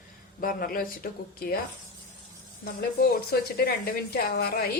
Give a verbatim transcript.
ബർണറിൽ വെച്ചിട്ട് കുക്ക് ചെയ്യുക. നമ്മളിപ്പോൾ ഓട്സ് വെച്ചിട്ട് രണ്ട് മിനിറ്റ് ആവാറായി.